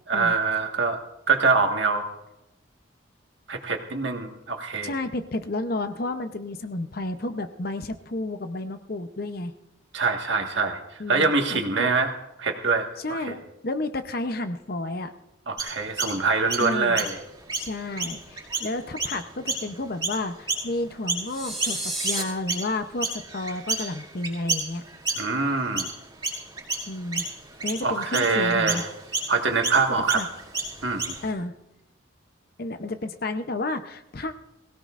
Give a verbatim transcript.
เออืมอก็ก็จะออกแนวเผ็ดๆนิดนึงโอเคใช่เผ็ดเผ็ดร้อนๆเพราะว่ามันจะมีสมุนไพรพวกแบบใบชะพลูกับใบมะกรูดด้วยไงใช่ใช่ใช่อืมแล้วยังมีขิงด้วยไหมเผ็ดด้วยใช่โอเคแล้วมีตะไคร้หั่นฝอยอ่ะโอเคสมุนไพรล้วนๆเลยอ่าใช่แล้วถ้าผักก็จะเป็นพวกแบบว่ามีถั่วงอกถั่วฝักยาวหรือว่าพวกสตอแล้วก็กะหล่ำปีอะไรอย่างเงี้ยอืมอืมอันนี้จะเป็นโอเคเครื่องเคียงเราพอจะนึกภาพออกครับส่วนผักอืมอ่านั่นแหละมันจะเป็นสไตล์นี้แต่ว่าถ้า